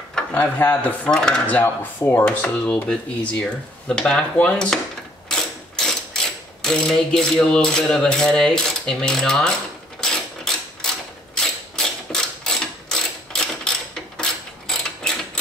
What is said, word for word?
I've had the front ones out before, so it's a little bit easier. The back ones, they may give you a little bit of a headache, they may not.